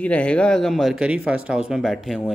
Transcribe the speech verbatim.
रहेगा अगर mercury first house में बैठे हुए